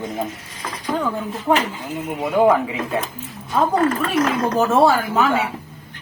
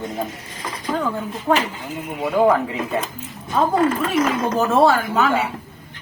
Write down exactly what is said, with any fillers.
Dengan oh, garing ku kuai. Ini bobodohan gering kan. Apa gering bobodohan di mana?